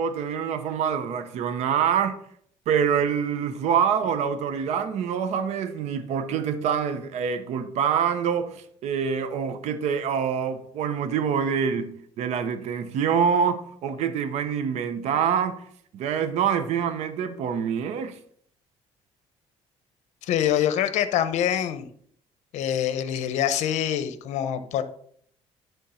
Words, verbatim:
tener una forma de reaccionar, pero el S W A T o la autoridad no sabes ni por qué te están eh, culpando eh, o, qué te, o por el motivo de, de la detención o qué te van a inventar. Entonces, no, definitivamente por mi ex. Sí, yo, yo creo que también eh, elegiría así como por